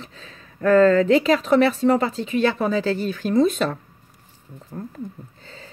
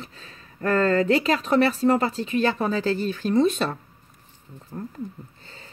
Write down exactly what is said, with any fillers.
Euh, des cartes remerciements particulières pour Nathalie Frimousse.